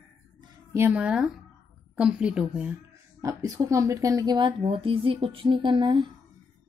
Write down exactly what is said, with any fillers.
ये हमारा कंप्लीट हो गया। अब इसको कंप्लीट करने के बाद बहुत इजी, कुछ नहीं करना है,